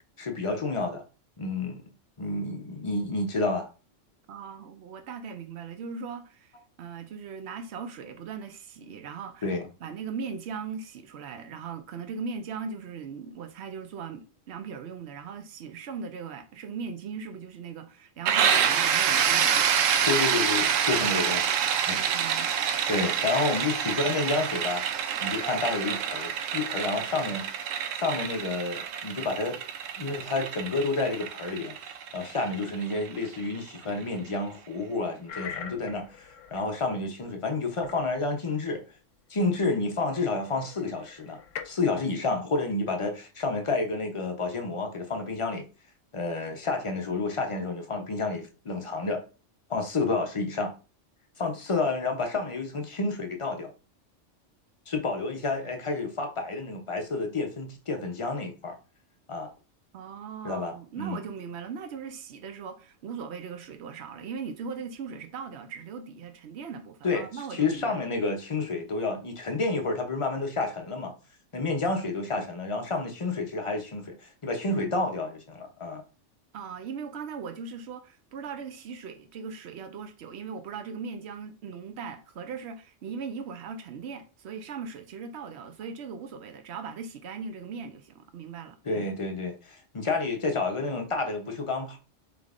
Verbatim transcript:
是比较重要的。嗯，你你你知道吧？啊，我大概明白了，就是说，呃，就是拿小水不断的洗，然后对把那个面浆洗出来，然后可能这个面浆就是我猜就是做凉皮儿用的，然后洗剩的这个碗是个面筋，是不是就是那个凉皮儿里的那个面筋？对对对，就是那个。嗯，对，然后我们就取出来面浆水吧，你就看大概有一盆儿，一盆儿，然后上面上面那个你就把它，因为它整个都在这个盆儿里，然后下面就是那些类似于你洗出来的面浆糊糊啊什么这些，反正都在那儿，然后上面就清水，反正你就放放那儿让静置，静置你放至少要放四个小时呢，四个小时以上，或者你就把它上面盖一个那个保鲜膜，给它放到冰箱里。呃，夏天的时候，如果夏天的时候你就放到冰箱里冷藏着，放四个多小时以上，放四个，然后把上面有一层清水给倒掉，只保留一下，哎，开始有发白的那种白色的淀粉淀粉浆那一块儿啊，知道吧？哦，那我嗯，就明白了，那就是洗的时候无所谓这个水多少了，因为你最后这个清水是倒掉，只留底下沉淀的部分啊，对，那我就其实明白了。上面那个清水都要你沉淀一会儿，它不是慢慢都下沉了吗？那面浆水都下沉了，然后上面的清水其实还是清水，你把清水倒掉就行了。嗯，啊，因为我刚才我就是说不知道这个洗水这个水要多久，因为我不知道这个面浆浓淡，合着是你因为一会儿还要沉淀，所以上面水其实倒掉了，所以这个无所谓的，只要把它洗干净这个面就行了，明白了。对对对，你家里再找一个那种大的不锈钢